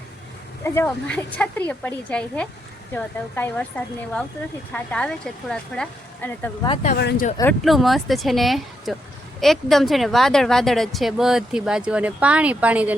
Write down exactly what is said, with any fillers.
જો મારી છત્રીએ પડી જાય છે. જો તો કાંઈ વરસાદ ને એવું આવતું નથી, છાંટા આવે છે થોડા થોડા. અને તમે વાતાવરણ જો એટલું મસ્ત છે ને, જો એકદમ છે ને વાદળ વાદળ જ છે બધી બાજુ, અને પાણી પાણી